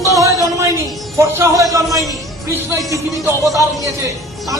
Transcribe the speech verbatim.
হয়ে জন্মায়নি, ফর্সা হয়ে জন্মায়নি। কৃষ্ণ এই পৃথিবীতে অবতার নিয়েছে।